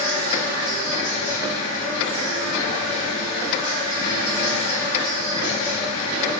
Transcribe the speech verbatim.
(no speech)